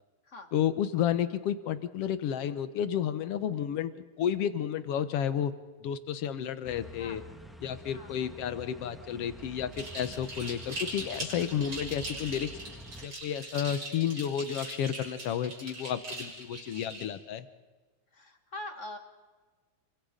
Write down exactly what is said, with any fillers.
हाँ। तो उस गाने की कोई पर्टिकुलर एक लाइन होती है जो हमें ना वो मोमेंट कोई भी एक मोमेंट हुआ हो, चाहे वो दोस्तों से हम लड़ रहे थे हाँ, या फिर हाँ, कोई प्यार भरी बात चल रही थी या फिर पैसों को लेकर कुछ एक ऐसा एक मोमेंट ऐसी कोई लिरिक्स या कोई ऐसा सीन जो हो जो आप शेयर करना चाहो कि वो आपको बिल्कुल वो चीज़ याद दिलाता है? हाँ, अ